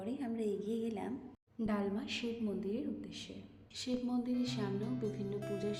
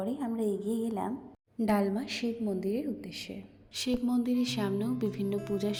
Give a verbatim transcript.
পরে আমরা এগিয়ে গেলাম ডালমা শিব মন্দিরের উদ্দেশ্যে। শিব মন্দিরের সামনেও বিভিন্ন পূজা